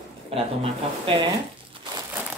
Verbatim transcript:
para tomar café.